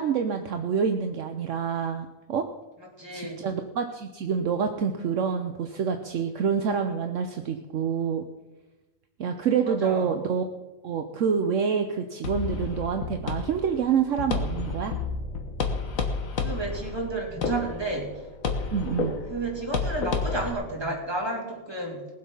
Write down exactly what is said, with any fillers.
사람들만 다 모여 있는 게 아니라, 어? 맞지. 진짜 너같이, 지금 너 같은 그런 보스같이 그런 사람을 만날 수도 있고, 야, 그래도 너, 맞아. 너, 어, 그 외에 그 직원들은 너한테 막 힘들게 하는 사람은 없는 거야? 그 외 직원들은 괜찮은데 응, 응. 그 외 직원들은 나쁘지 않은 것 같아. 나 나랑 조금